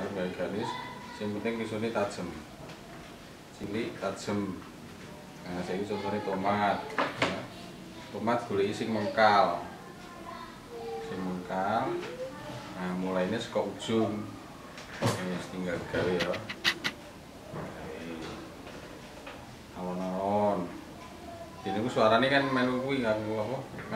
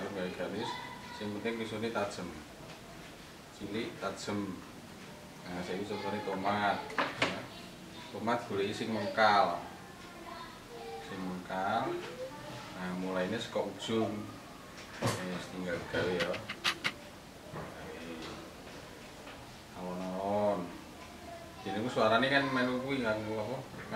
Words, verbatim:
Gawe garis, sing penting isune tajem. Cilik tajem. Nah, saiki contone tomat. Ya. Tomat goleki sing mengkal. Sing mengkal. Nah, mulainya saka ujung. Wis tinggal gawe ya. Alon-alon. Jadi ku suarane kan melu kuwi kan apa?